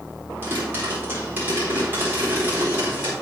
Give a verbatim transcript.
(no speech)